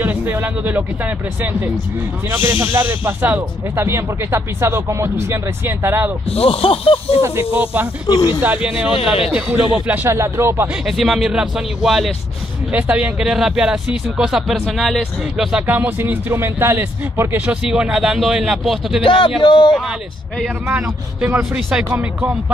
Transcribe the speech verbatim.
Yo les estoy hablando de lo que está en el presente. Si no quieres hablar del pasado, está bien porque está pisado como tu cien recién tarado. Esa se copa y freestyle viene otra vez. Te juro vos flashás la tropa. Encima mis raps son iguales. Está bien querer rapear así sin cosas personales. Lo sacamos sin instrumentales porque yo sigo nadando en la posta. Ustedes de la mierda sus canales. Hey hermano, tengo el freestyle con mi compa.